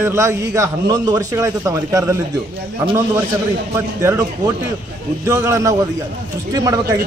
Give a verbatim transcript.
ಈಗ ಹನ್ನೊಂದು ವರ್ಷಗಳಾಯ್ತು ತಾವು ಅಧಿಕಾರದಲ್ಲಿದ್ದೆವು. ಹನ್ನೊಂದು ವರ್ಷ ಅಂದರೆ ಇಪ್ಪತ್ತೆರಡು ಕೋಟಿ ಉದ್ಯೋಗಗಳನ್ನು ಸೃಷ್ಟಿ ಮಾಡಬೇಕಾಗಿತ್ತು.